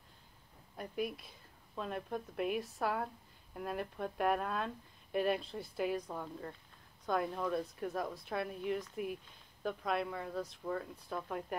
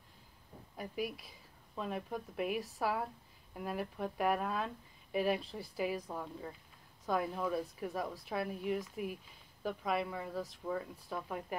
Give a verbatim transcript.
I think when I put the base on and then I put that on, it actually stays longer. So I noticed, because I was trying to use the the primer, the squirt and stuff like that.